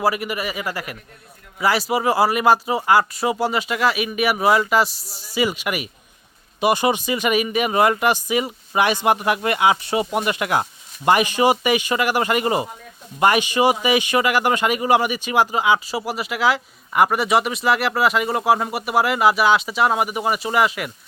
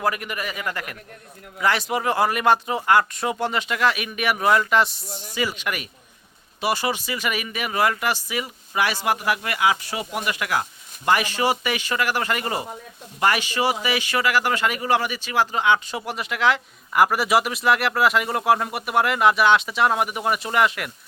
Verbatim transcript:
পরে কিন্তু এটা দেখেন প্রাইস পড়বে অনলি মাত্র আটশো পঞ্চাশ টাকা। Indian royal touch silk sari, tussar silk sari, Indian royal touch silk, price মাত্র থাকবে আটশো পঞ্চাশ টাকা। বাইশশো তেইশশো টাকা দামের শাড়িগুলো, বাইশশো তেইশশো টাকা দামের শাড়িগুলো আমরা দিচ্ছি মাত্র আটশো পঞ্চাশ টাকায়। আপনাদের যত পিস লাগে আপনারা শাড়িগুলো কনফার্ম করতে পারেন, আর যারা আসতে চান আমাদের দোকানে চলে আসেন।